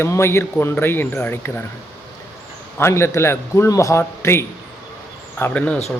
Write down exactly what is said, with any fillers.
செம்மயிர் கொன்றை என்று அழைக்கிறார்கள். ஆங்கிலத்தில் குல்மஹா ட்ரீ அப்படின்னு சொல்